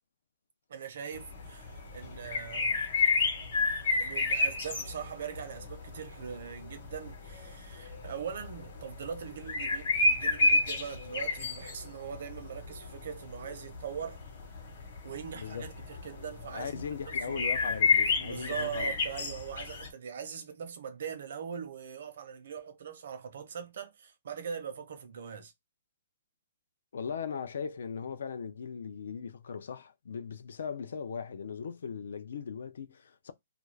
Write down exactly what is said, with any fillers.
انا شايف ان ان الاسباب بصراحه بيرجع لاسباب كتير جدا. اولا تفضيلات الجيل الجديد، الجيل الجديد دايما دلوقتي بحس ان هو دايما مركز في فكره انه عايز يتطور وينجح في حاجات كتير جدا، فعايز عايز ينجح الاول ويقف على رجليه. بالظبط، ايوه هو عايز الحته دي، عايز يثبت نفسه ماديا الاول ويقف على رجليه ويحط نفسه على خطوات ثابته، بعد كده يبقى يفكر في الجواز. والله انا شايف ان هو فعلا الجيل الجديد بيفكر صح، ب- بس بسبب لسبب واحد، ان ظروف الجيل دلوقتي